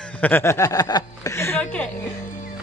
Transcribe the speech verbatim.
Är det okej?